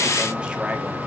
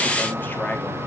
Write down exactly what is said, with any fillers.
I'm straggling.